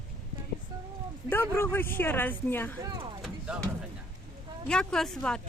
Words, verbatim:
Доброго ще раз дня. Доброго дня. Як вас звати?